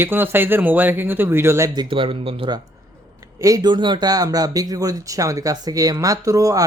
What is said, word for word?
যে কোনো সাইজের মোবাইল রেখে কিন্তু ভিডিও লাইভ দেখতে পারবেন বন্ধুরা। এই ড্রোন ক্যামেরাটা আমরা বিক্রি করে দিচ্ছি আমাদের কাছ থেকে মাত্র